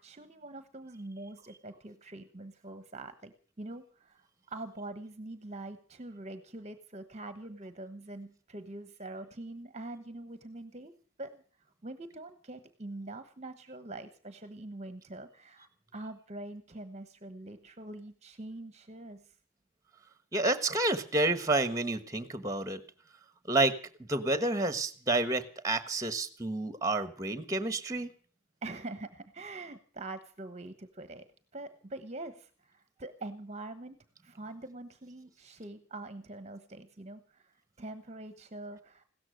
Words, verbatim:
Truly one of those most effective treatments for sad. Like, you know, our bodies need light to regulate circadian rhythms and produce serotonin and, you know, vitamin D. But when we don't get enough natural light, especially in winter, our brain chemistry literally changes. Yeah, it's kind of terrifying when you think about it. Like, the weather has direct access to our brain chemistry. That's the way to put it. But but yes, the environment fundamentally shape our internal states, you know, temperature,